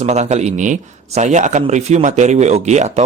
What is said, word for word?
Kesempatan kali ini, saya akan mereview materi W O G atau